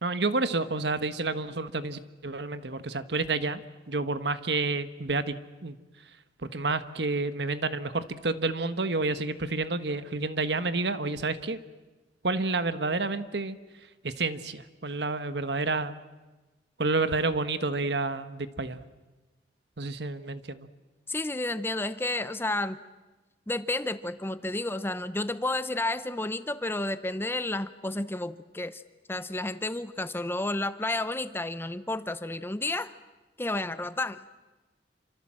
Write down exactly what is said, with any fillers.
No, yo por eso, o sea, te hice la consulta principalmente, porque, o sea, tú eres de allá, yo por más que vea Tik- porque más que me vendan el mejor TikTok del mundo, yo voy a seguir prefiriendo que alguien de allá me diga, oye, ¿sabes qué? ¿Cuál es la verdaderamente esencia? ¿Cuál es la verdadera, cuál es lo verdadero bonito de ir a, de ir para allá? No sé si me entiendo. Sí, sí, sí, te entiendo. Es que, o sea, depende, pues, como te digo, o sea, no- yo te puedo decir, ah, es bonito, pero depende de las cosas que vos busques. O sea, si la gente busca solo la playa bonita y no le importa solo ir un día, que vayan a Roatán.